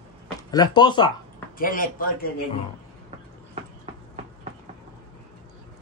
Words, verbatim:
La esposa. ¿Qué la esposa de...